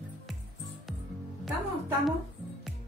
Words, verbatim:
¿Estamos? ¿Estamos?